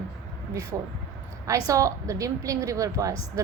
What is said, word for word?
before. I saw the dimpling river pass. The